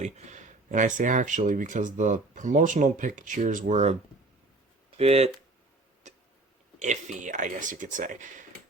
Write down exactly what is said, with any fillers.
And I say actually because the promotional pictures were a bit iffy, I guess you could say.